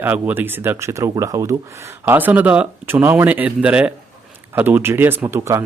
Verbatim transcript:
ಆಗಿ ಒದಗಿಸಿದ ಕ್ಷೇತ್ರವೂ ಕೂಡ ಹೌದು. ಹಾಸನದ ಚುನಾವಣೆ ಎಂದರೆ ಅದು ಜೆ ಡಿ ಎಸ್ ಮತ್ತು ಕಾಂಗ್ರೆಸ್